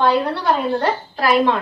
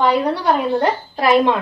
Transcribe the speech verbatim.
Five എന്ന് പറയുന്നത് prime ആണ്.